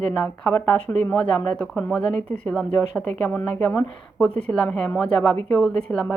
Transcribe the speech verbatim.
যে না খাবারটা আসলেই মজা। আমরা এতক্ষণ মজা নিতেছিলাম যে ওর সাথে কেমন না কেমন বলতেছিলাম, হ্যাঁ মজা, ভাবিকেও বলতেছিলাম